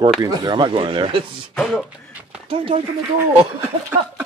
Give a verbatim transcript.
scorpions in there. I'm not going in there. Oh, no. Don't open the door.